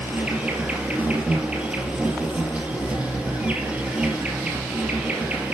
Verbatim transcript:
(no speech)